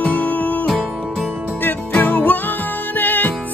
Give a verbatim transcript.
(no speech)